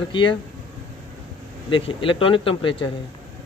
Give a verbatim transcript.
किया, देखिए electronic temperature है।